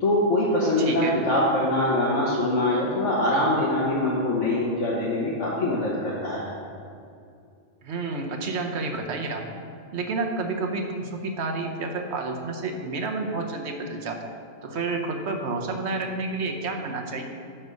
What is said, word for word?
तो कोई ठीक पसंदीदा है। किताब पढ़ना, गाना सुनना या थोड़ा आराम लेना भी मन को नई ऊर्जा देने में काफ़ी मदद करता है। हुँ, अच्छी जानकारी बताई है आपने। लेकिन ना कभी-कभी दूसरों की तारीफ़ या फिर आलोचना से मेरा मन बहुत जल्दी बदल जाता है। तो फिर खुद पर भरोसा बनाए रखने के लिए क्या करना चाहिए?